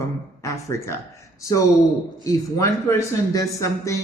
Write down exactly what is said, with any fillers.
from Africa. So if one person does something,